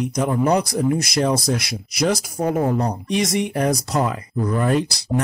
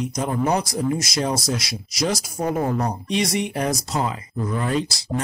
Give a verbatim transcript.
that unlocks a new shell session. Just follow along. Easy as pie, right? Now